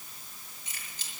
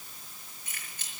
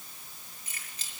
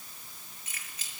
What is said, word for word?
(no speech)